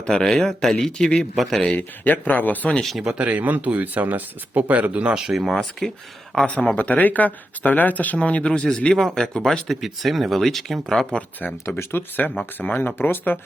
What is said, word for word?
батарея та літієві батареї. Як правило, сонячні батареї монтуються у нас попереду нашої маски, а сама батарейка вставляється, шановні друзі, зліва, як ви бачите, під цим невеличким прапорцем. Тобто тут все максимально просто